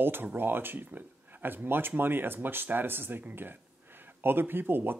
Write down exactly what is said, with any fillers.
all to raw achievement. As much money, as much status as they can get. Other people, what